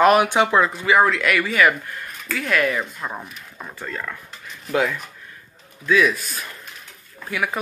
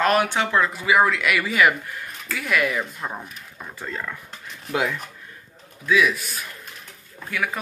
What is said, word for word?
all in Tupperware because we already ate. We have, we have, hold on, I'm gonna tell y'all. But this, pina colada.